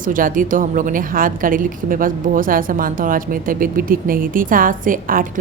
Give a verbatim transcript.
हो जाती तो हम लोगों ने हाथ गाड़ी ली क्योंकि मेरे पास बहुत सारा सामान था और आज मेरी तबीयत भी ठीक नहीं थी। सात से आठ